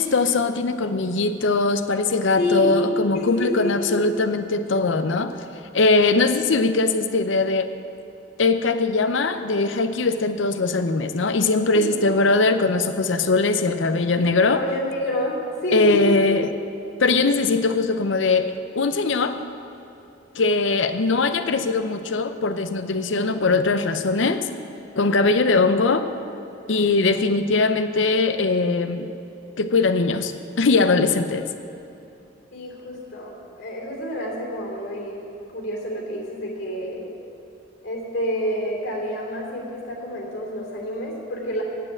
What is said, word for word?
chistoso, tiene colmillitos, parece gato, Sí. como cumple con absolutamente todo, ¿no? Eh, no sé si ubicas esta idea de el Kageyama de Haikyuu está en todos los animes, ¿no? Y siempre es este brother con los ojos azules y el cabello negro. Cabello negro. Sí, sí, sí. Eh, pero yo necesito justo como de un señor que no haya crecido mucho por desnutrición o por otras razones, con cabello de hongo y definitivamente eh, que cuida niños y adolescentes. Sí, justo. Eh, justo se me hace como muy curioso lo que dices de que este Kageyama siempre está como en todos los animes, porque la,